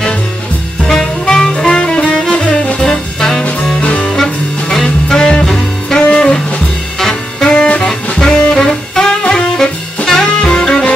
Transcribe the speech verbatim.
(no speech)